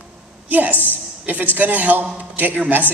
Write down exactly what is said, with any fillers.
Yes, if it's going to help get your message